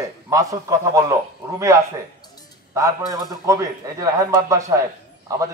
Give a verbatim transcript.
মাসুদ কথা বললো, রুমি আছে, তারপরে কবির, এই যে রাহান মাদবা সাহেব, আমাদের